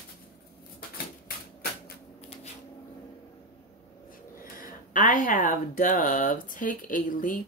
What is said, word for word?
I have Dove Take a Leap